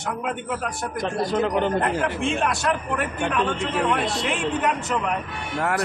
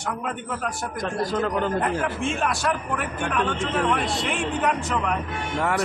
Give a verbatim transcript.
সাংবাদিকতার সাথে একটা বিল আসার পরের দিন আলোচনা হয় সেই বিধানসভায়